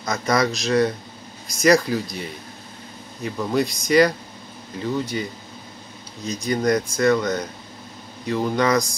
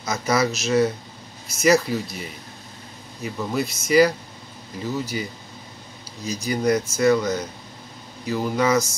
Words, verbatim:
а также всех людей, ибо мы все люди, единое целое, и у нас